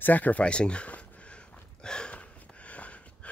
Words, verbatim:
sacrificing